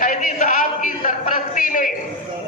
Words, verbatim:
कैदी साहब की सरपरस्ती में